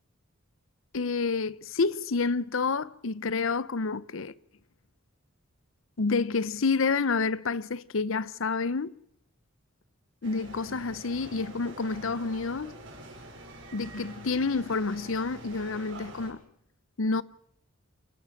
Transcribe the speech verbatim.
Eh, sí siento y creo como que de que sí deben haber países que ya saben de cosas así y es como, como Estados Unidos, de que tienen información y obviamente es como no.